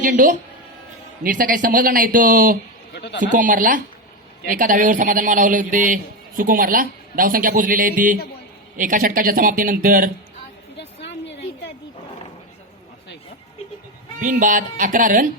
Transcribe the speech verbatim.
चेंडू नीटचा काही समजला नाही तो सुकुमारला एका धावेवर समाधान मानावं होते सुकुमारला धावसंख्या पोहोचलेली आहे ती एका षटकाच्या समाप्तीनंतर बिनबाद अकरा रन